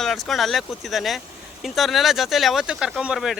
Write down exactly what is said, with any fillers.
ನಡ್ಸ್ಕೊಂಡು ಅಲ್ಲೇ ಕೂತಿದ್ದಾನೆ. ಇಂಥವ್ರನ್ನೆಲ್ಲ ಜೊತೆಲಿ ಯಾವತ್ತೂ ಕರ್ಕೊಂಬರ್ಬೇಡ್ರಿ.